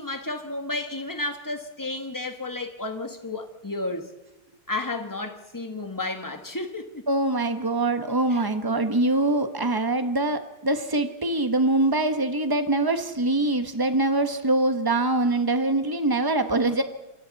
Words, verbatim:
much of Mumbai even after staying there for like almost two years. I have not seen Mumbai much. Oh my god, oh my god. You had the the city, the Mumbai city that never sleeps, that never slows down and definitely never apologizes.